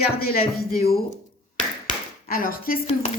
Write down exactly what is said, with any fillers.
Regardez la vidéo. Alors, qu'est-ce que vous